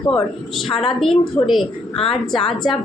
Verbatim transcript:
পর সারাদিন ধরে আর যা যা